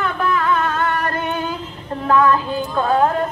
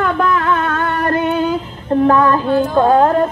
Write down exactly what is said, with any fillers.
बारे नाही कर